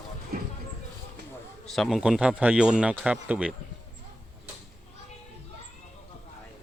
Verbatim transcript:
สัมมงคลภาพยนตร์นะครับตะเวท